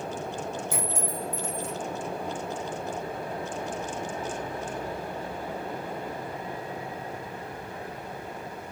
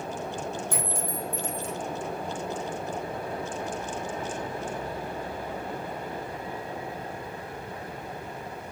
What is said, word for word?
(no speech)